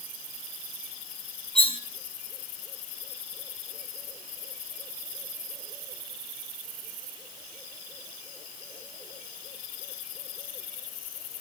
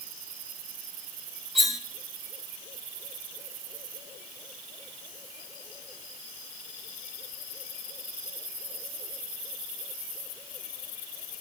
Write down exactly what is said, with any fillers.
(no speech)